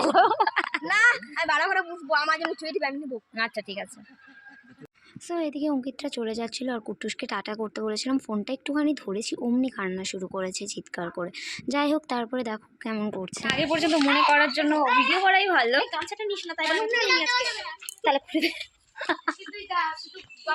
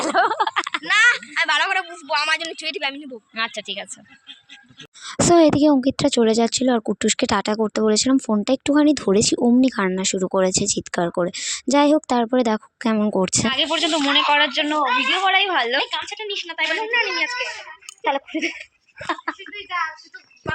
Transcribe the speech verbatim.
না আমি ভালো করে বুঝবো, আমার জন্য ছুঁয়ে দিবে, আমি নেবো। আচ্ছা ঠিক আছে। সো এদিকে অঙ্কিতটা চলে যাচ্ছিলো আর কুট্টুসকে টাটা করতে বলেছিলাম, ফোনটা একটুখানি ধরেছি অমনি কান্না শুরু করেছে চিৎকার করে। যাই হোক তারপরে দেখো কেমন করছে। আগে পর্যন্ত মনে করার জন্য ভিডিও করাই ভালো। গামছাটা নিস না, তাই বলে তাহলে